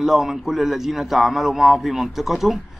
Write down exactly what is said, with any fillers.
الله من كل الذين تعاملوا معه في منطقته